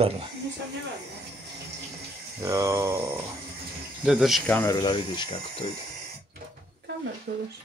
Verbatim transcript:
Jo. Gdje drži kameru da vidiš kako to ide. Kameru to drži.